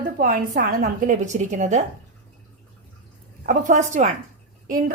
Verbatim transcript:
Points ആണ് നമുക്ക് ലഭിച്ചിരിക്കുന്നത്. അപ്പോൾ ഫസ്റ്റ് വൺ